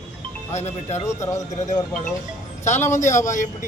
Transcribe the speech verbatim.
ఆయన పెట్టారు. తర్వాత తిరుదేవరపాడు చాలామంది ఎంపీ